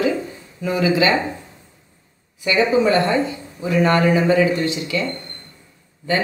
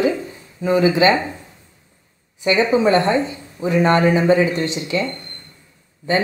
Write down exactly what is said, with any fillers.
நூறு கிராம், சிகப்பு மிளகாய் ஒரு நாலு நம்பர் எடுத்து வச்சுருக்கேன்.